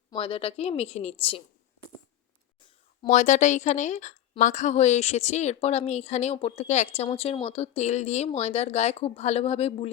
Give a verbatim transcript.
ময়দাটাকে মেখে নিচ্ছি। ময়দাটা এখানে মাখা হয়ে এসেছে। এরপর আমি এখানে ওপর থেকে এক চামচের মতো তেল দিয়ে ময়দার গায়ে খুব ভালোভাবে বুলিয়ে